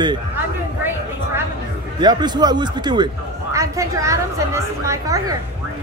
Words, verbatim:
I'm doing great. Thanks for having me. Yeah, please, who are we speaking with? I'm Kendra Adams, and this is my car here.